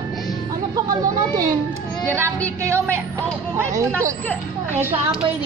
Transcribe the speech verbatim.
Ano pangalo natin? Grabe kayo, may... Oh, may punak. Eh, sa apoy